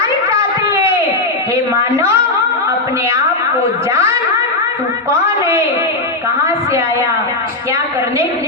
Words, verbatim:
चाहती है। हे मानव, अपने आप को जान, तू कौन है, कहाँ से आया, क्या करने